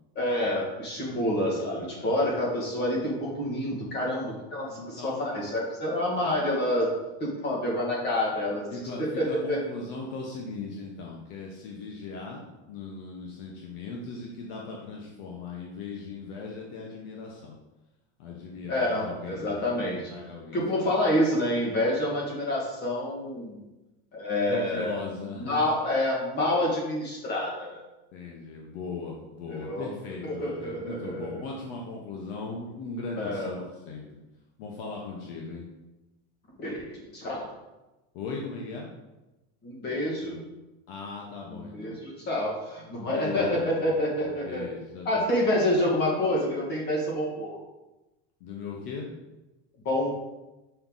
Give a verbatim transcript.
É, estimula, sabe, tipo, olha aquela pessoa ali tem um corpo lindo, caramba, o que que ela essa pessoa faz? Vai fazer a Mari, ela toma vergonha na cara dela. Fica, fica a conclusão que é o seguinte, então, que é se vigiar no- no- nos sentimentos e que dá para transformar, em vez de inveja, ter admiração. Admirar que É, alguém, exatamente. admirar que Porque alguém o povo fala isso, né? Inveja é uma admiração é, odiosa. mal, é, mal administrada. Entendi. Boa, boa. Entendeu? Perfeito, meu amigo. Muito bom. Ótima conclusão. Um grande É, abraço sempre. Bom falar contigo, hein? beijo, tchau. Oi, como é que é? Um beijo. Ah, tá bom, Um então. beijo, tchau. Não é? Beijo. Ah, você tem inveja de alguma coisa? Eu tenho inveja do seu bom corpo. Do meu quê? Bom